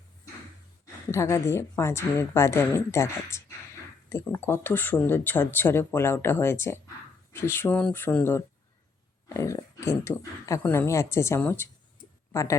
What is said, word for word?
ঢাকা দিয়ে পাঁচ মিনিট বাদে আমি দেখাচ্ছি। দেখুন কত সুন্দর ঝরঝরে পোলাওটা হয়েছে, ভীষণ সুন্দর। কিন্তু এখন আমি এক চা চামচ বাটার